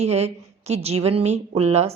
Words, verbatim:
है कि जीवन में उल्लास